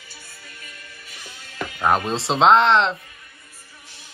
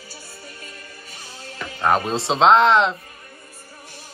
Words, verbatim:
I will survive.